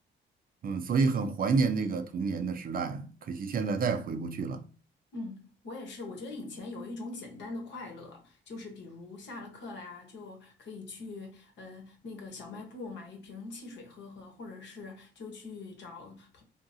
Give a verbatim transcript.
嗯，所以很怀念那个童年的时代，可惜现在再也回不去了。嗯，我也是。我觉得以前有一种简单的快乐，就是比如下了课了呀，就可以去呃那个小卖部买一瓶汽水喝喝，或者是就去找同